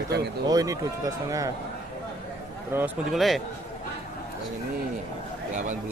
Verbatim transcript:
Itu. Itu. Oh ini dua juta setengah. Terus mau dimulai? Yang ini delapan belas.